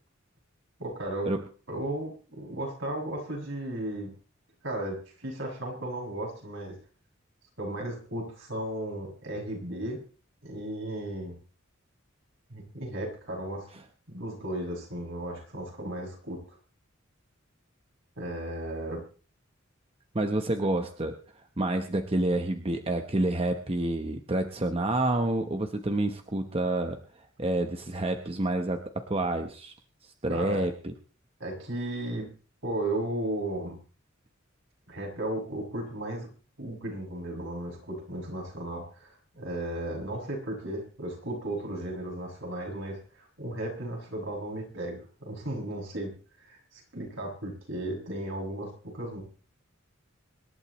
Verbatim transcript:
Pô, cara, eu, Eu, eu gostar, eu gosto de. Cara, é difícil achar um que eu não gosto, mas os que eu mais escuto são R B e, e rap, cara. Eu gosto dos dois, assim. Eu acho que são os que eu mais escuto. É, mas você gosta mais daquele R B, é, aquele rap tradicional, ou você também escuta é, desses raps mais at- atuais? cara, Trap? é que, pô, eu. Rap eu, eu curto mais o gringo mesmo, eu não escuto muito nacional. É, não sei por quê, eu escuto outros gêneros nacionais, mas o rap nacional não me pega. Eu não, não sei explicar porque tem algumas poucas